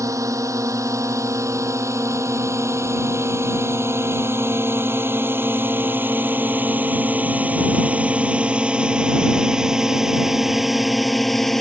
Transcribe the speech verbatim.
(no speech)